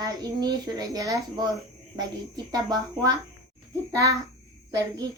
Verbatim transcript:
Hal ini sudah jelas bagi kita bahwa kita pergi